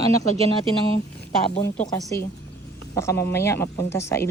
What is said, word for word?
Anak, lagyan natin ng tabon to kasi baka mamaya mapunta sa